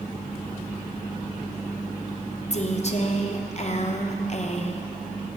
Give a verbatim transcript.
D J L A